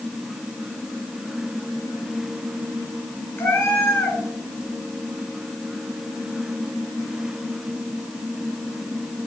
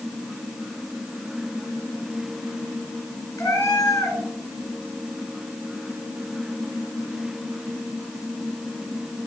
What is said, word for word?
(no speech)